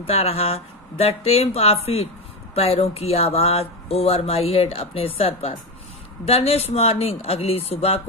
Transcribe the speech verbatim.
सुनता रहा the ट्रेम्प of feet, पैरों की आवाज ओवर माई हेड, अपने सर पर। द नेक्स्ट मॉर्निंग, अगली सुबह